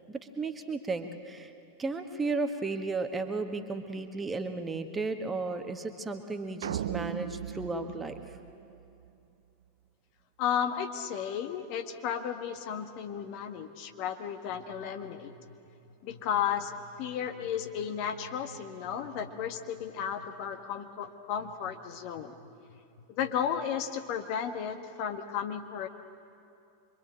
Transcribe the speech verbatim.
But it makes me think, can fear of failure ever be completely eliminated, or is it something we just manage throughout life? Um, I'd say it's probably something we manage rather than eliminate because fear is a natural signal that we're stepping out of our comfort, comfort zone. The goal is to prevent it from becoming part.